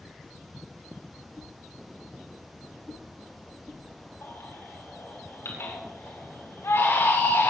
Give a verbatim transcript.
(no speech)